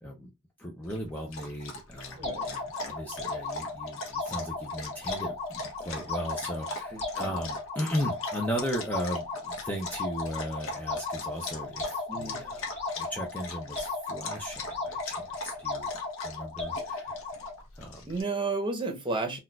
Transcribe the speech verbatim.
um, pr really well made, um, obviously, yeah, you you it sounds like you've maintained it quite well, so, um, another, uh, thing to, uh, ask is also if the, uh, the check engine was flashing by chance. Do you remember? Um No, it wasn't Flash